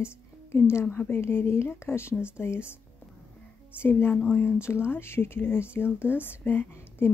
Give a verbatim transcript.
Gündem haberleriyle karşınızdayız. Sevilen oyuncular Şükrü Özyıldız ve Demir